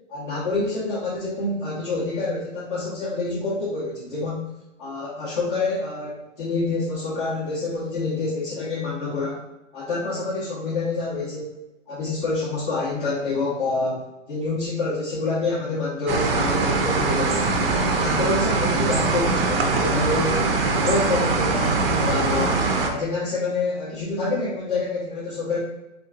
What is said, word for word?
আর নাগরিক হিসেবে তো আমাদের যেরকম আহ, কিছু অধিকার রয়েছে, তার পাশাপাশি আমাদের কিছু কর্তব্য রয়েছে। যেমন আহ আহ, সরকারের আহ, যে নির্দেশ বা সরকার দেশের প্রতি যে নির্দেশ দেয় সেটাকে মান্য করা। আর তার পাশাপাশি সংবিধানে যা রয়েছে, আহ, বিশেষ করে সমস্ত আইন কানুন এবং আহ, যে নিয়ম শৃঙ্খলা রয়েছে সেগুলাকে আমাদের মানতে হবে। নাগরিক হিসেবে আমাদের দায়িত্ব। তারপরে হচ্ছে আমাদের কিছু দায়িত্ব রয়েছে। আহ, যেখানে সেখানে কিছু কিছু থাকে না, এমন জায়গায় যেখানে তো সরকার